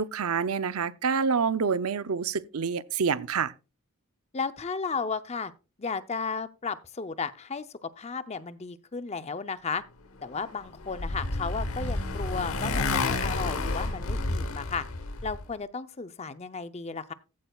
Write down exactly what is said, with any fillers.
ลูกค้าเนี่ยนะคะกล้าลองโดยไม่รู้สึกเลี่ยเสี่ยงค่ะ แล้วถ้าเราอะค่ะอยากจะปรับสูตรอะให้สุขภาพเนี่ยมันดีขึ้นแล้วนะคะแต่ว่าบางคนอะค่ะเขาอะก็ยังกลัวว่ามันจะไม่อร่อยหรือว่ามันไม่อิ่มอะค่ะเราควรจะต้องสื่อสารยังไงดีล่ะคะ